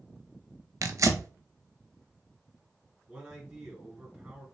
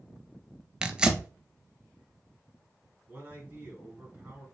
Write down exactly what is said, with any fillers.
One idea overpowered